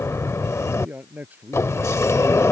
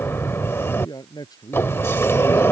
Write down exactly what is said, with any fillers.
See you next week.